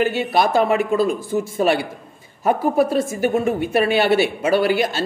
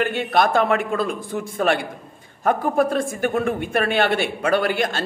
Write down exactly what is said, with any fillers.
ಖಾತಾ ಮಾಡಿಕೊಡಲು ಸೂಚಿಸಲಾಗಿತ್ತು. ಹಕ್ಕುಪತ್ರ ಸಿದ್ಧಗೊಂಡು ವಿತರಣೆಯಾಗದೆ ಬಡವರಿಗೆ